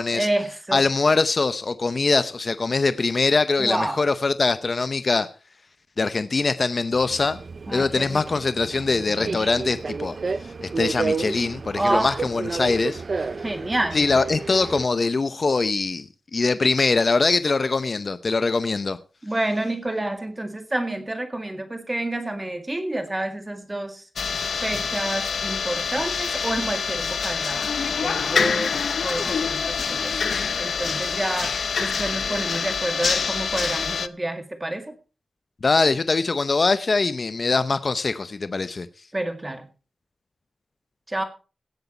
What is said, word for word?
Eso. Almuerzos o comidas, o sea, comés de primera. Creo que wow. la mejor oferta gastronómica de Argentina está en Mendoza. Pero tenés más concentración de, de restaurantes tipo Estrella Michelin, por ejemplo, oh. más que en Buenos Aires. Genial. Sí, la, es todo como de lujo y, y de primera. La verdad que te lo recomiendo, te lo recomiendo. Bueno, Nicolás, entonces también te recomiendo pues que vengas a Medellín, ya sabes, esas dos fechas importantes o en cualquier época del año. Entonces ya después nos ponemos de acuerdo a ver cómo cuadramos esos viajes, ¿te parece? Dale, yo te aviso cuando vaya y me, me das más consejos, si te parece. Pero claro. Chao.